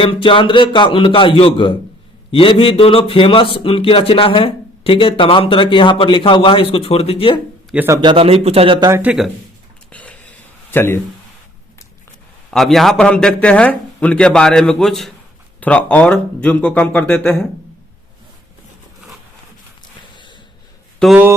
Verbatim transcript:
प्रेमचंद्र का उनका युग, ये भी दोनों फेमस उनकी रचना है। ठीक है, तमाम तरह के यहाँ पर लिखा हुआ है, इसको छोड़ दीजिए, ये सब ज्यादा नहीं पूछा जाता है। ठीक है, चलिए अब यहां पर हम देखते हैं उनके बारे में कुछ, थोड़ा और जूम को कम कर देते हैं। तो